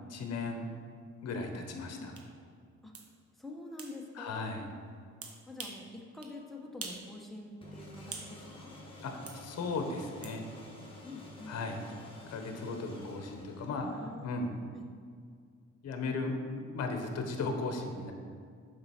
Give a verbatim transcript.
いちねんぐらい経ちました。あ、そうなんですか。はい。あ、じゃあもういっかげつごとの更新っていう形ですか？あ、そうですね。うん、はい。いっかげつごとの更新というか、まあ、うん。辞めるまでずっと自動更新みたいな。